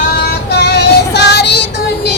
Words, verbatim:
सारी दुनिया